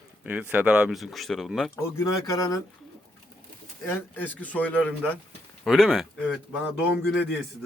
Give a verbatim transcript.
Evet, Serdar abimizin kuşları bunlar. O Günay Kara'nın en eski soylarından. Öyle mi? Evet, bana doğum günü hediyesidir.